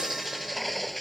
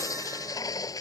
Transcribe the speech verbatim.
(no speech)